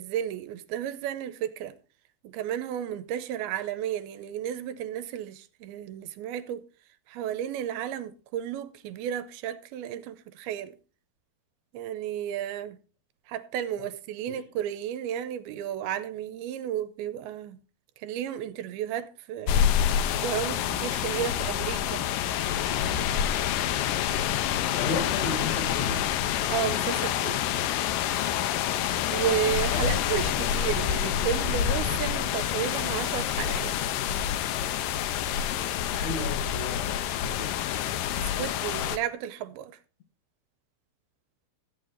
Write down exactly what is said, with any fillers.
مستفزني مستفزني الفكرة. وكمان هو منتشر عالميا، يعني نسبة الناس اللي, ش... اللي سمعته حوالين العالم كله كبيرة بشكل انت مش متخيل. يعني آه، حتى الممثلين الكوريين يعني بيبقوا عالميين، وبيبقى كان ليهم انترفيوهات في برامج كتير كبيرة في أمريكا. اه مسلسل كتير وحلقات مش كتير، يعني كل موسم تقريبا عشر حلقات. سكويد جيم، لعبة الحبار.